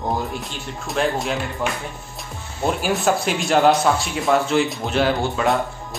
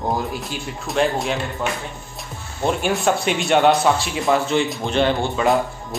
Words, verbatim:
और एक ही पिट्ठू बैग हो गया मेरे पास में। और इन सब से भी ज़्यादा साक्षी के पास जो एक बोझा है बहुत बड़ा,